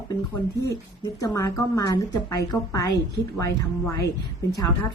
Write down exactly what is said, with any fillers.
เป็นคนที่นึกจะมาก็มานึกจะไปก็ไปคิดไวทำไวเป็นชาวธาตุ